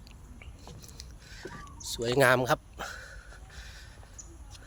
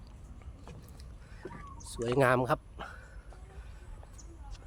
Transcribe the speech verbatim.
สวยงามครับ